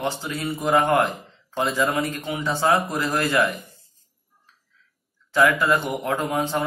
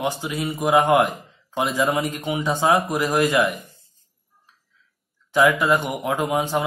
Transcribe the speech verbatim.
অস্ত্রহীন করা হয়, ফলে জার্মানিকে কোণঠাসা করে হয়ে যায়। চারেরটা দেখো, অটোমান